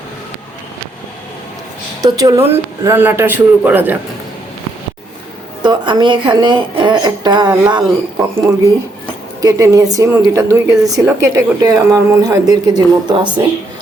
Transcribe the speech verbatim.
তো চলুন রান্নাটা শুরু করা যাক। তো আমি এখানে একটা লাল কক মুরগি কেটে নিয়েছি। মুরগিটা দুই কেজি ছিল, কেটে কেটে আমার মনে হয় দেড় কেজির মতো আছে।